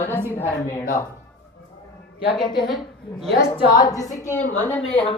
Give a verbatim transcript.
मनसि धर्मेण, क्या कहते हैं? यश्च जिसके मन में हम